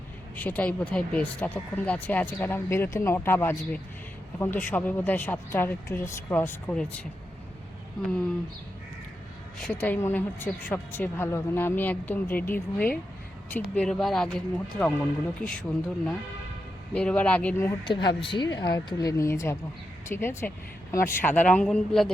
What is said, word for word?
সেটাই বোধহয় বেস্ট। এতক্ষণ গাছে আছে, কারণ বেরোতে নটা বাজবে, এখন তো সবে বোধহয় সাতটার একটু জাস্ট ক্রস করেছে। সেটাই মনে হচ্ছে সবচেয়ে ভালো হবে। না আমি একদম রেডি হয়ে ঠিক বেরোবার আগের মুহূর্তে, অঙ্গনগুলো কি সুন্দর না, বেরোবার আগের মুহূর্তে ভাবছি তুলে নিয়ে যাব। ঠিক আছে, আমার সাদা রঙ্গনগুলো